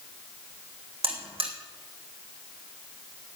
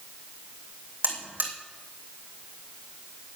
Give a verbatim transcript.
(no speech)